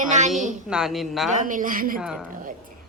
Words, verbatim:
आणि नानींना